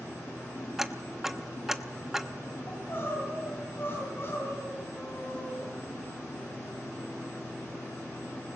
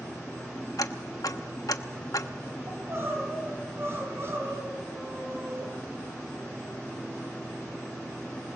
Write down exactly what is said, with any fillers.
(no speech)